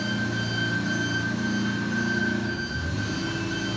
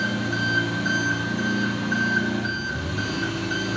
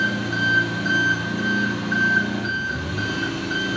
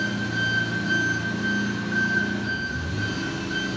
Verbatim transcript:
(no speech)